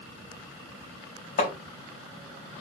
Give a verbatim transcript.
(no speech)